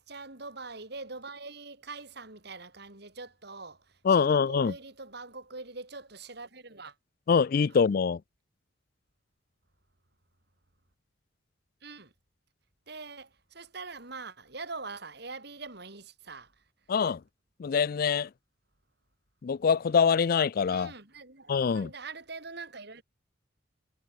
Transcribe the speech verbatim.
ちゃんドバイで、ドバイ解散みたいな感じで、ちょっと、うんシンガポーうんうん。ル入りとバンコク入りでちょっと調べるわ。うん、いいと思うん。で、そしたらまあ、宿はさ、エアビーでもいいしさ。う。うん。もう全然、僕はこだわりないかうら。ん。で、うん。である程度なんかいろいろ